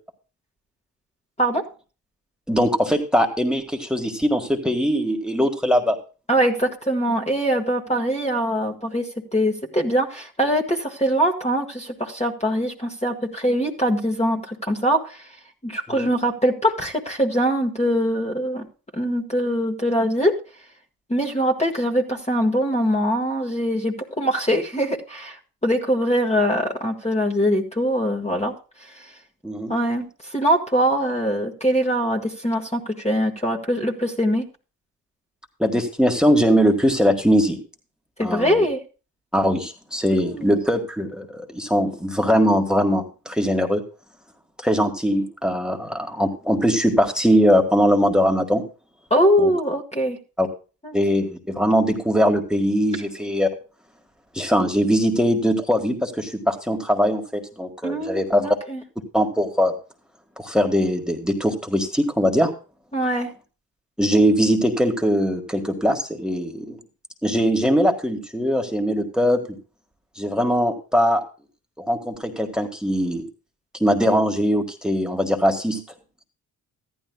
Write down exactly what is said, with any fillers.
Pardon? Donc, en fait, tu as aimé quelque chose ici, dans ce pays, et, et l'autre là-bas. Ah ouais, exactement. Et euh, bah, Paris, euh, Paris c'était, c'était bien. La réalité, ça fait longtemps que je suis partie à Paris. Je pensais à peu près huit à dix ans, un truc comme ça. Du coup, je me Mhm. rappelle pas très très bien de, de, de la ville. Mais je me rappelle que j'avais passé un bon moment. J'ai, j'ai beaucoup marché pour découvrir euh, un peu la ville et tout. Euh, voilà. Mhm. Ouais. Sinon, toi, euh, quelle est la destination que tu, as- tu aurais plus- le plus aimé? La destination que j'ai aimé le plus, c'est la Tunisie. C'est Euh, vrai? ah oui, c'est le peuple, euh, ils sont vraiment, vraiment très généreux, très gentils. Euh, en, en plus, je suis parti euh, pendant le mois de Ramadan. Donc, Oh, ok. ah oui, j'ai j'ai vraiment découvert le pays. J'ai fait, euh, j'ai, enfin, j'ai visité deux, trois villes parce que je suis parti en travail, en fait. Donc, euh, j'avais pas Hmm, vraiment ok. beaucoup de temps pour, euh, pour faire des, des, des tours touristiques, on va dire. Ouais. J'ai visité quelques, quelques places et j'ai j'ai aimé la culture, j'ai aimé le peuple. J'ai vraiment pas rencontré quelqu'un qui, qui m'a dérangé ou qui était, on va dire, raciste.